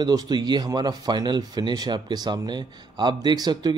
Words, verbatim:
दोस्तों ये हमारा फाइनल फिनिश है आपके सामने। आप देख सकते हो कि